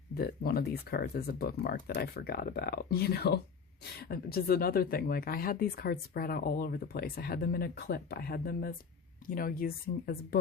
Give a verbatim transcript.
that one of these cards is a bookmark that I forgot about, you know? Which is another thing. Like, I had these cards spread out all over the place. I had them in a clip. I had them as, you know, using as book